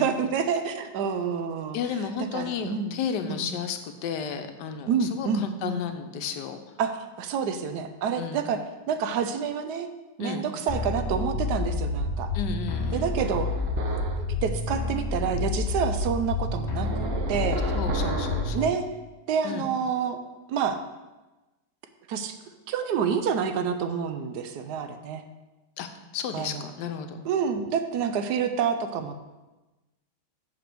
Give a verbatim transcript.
ね。うんうんいや、でもほんとだから、うに手入れん、もしやうん。すくて、あの、すうんごい簡うんうん。単なんですよ。あ、そうですよね。あれ、だかうん。ら、なんか初めはね、めんどくうん。さいかなと思ってたんですよ、なんか。うんうんで、だけうん。ど、買ってみて使ってみたら、いや、実はそんなこともなくって、そうそうそうそね。で、う。あうん。の、まあ私、環境にもいいんじゃないかなと思うんですよね、あれね。あ、そうですか。あのなるほど。うん、だってなんかフィルターとかも